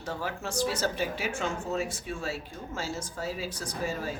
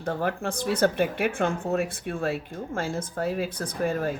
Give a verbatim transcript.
The what must be subtracted from four x cube y cube minus five x square y